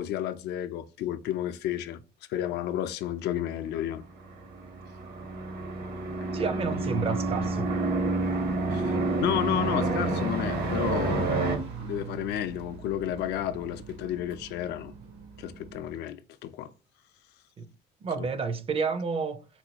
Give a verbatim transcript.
così alla Dzeko, tipo il primo che fece. Speriamo l'anno prossimo giochi meglio, io. Sì, a me non sembra scarso. No, no, no, scarso non è, però deve fare meglio con quello che l'hai pagato, con le aspettative che c'erano. Ci aspettiamo di meglio, tutto qua. Vabbè, dai, speriamo